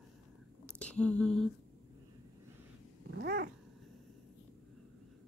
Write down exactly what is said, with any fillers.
Okay.